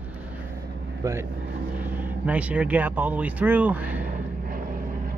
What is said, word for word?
But nice air gap all the way through.